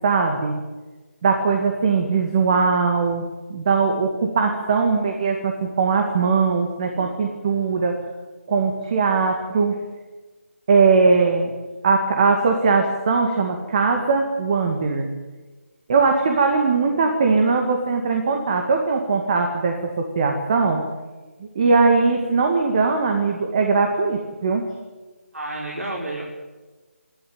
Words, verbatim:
sabe? Da coisa assim, visual, da ocupação mesmo assim, com as mãos, né? Com a pintura, com o teatro. É, a, a associação chama Casa Wander. Eu acho que vale muito a pena você entrar em contato. Eu tenho um contato dessa associação e aí, se não me engano, amigo, é gratuito, viu? Ah, legal, melhor.